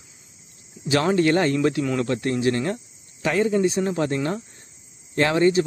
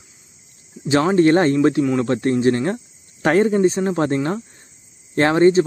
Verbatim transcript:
ஜாண்டியில் ஐம்பத்தி மூணு பத்து இன்ஜினுங்க. டயர் கண்டிஷன்னு பார்த்தீங்கன்னா ஆவரேஜ்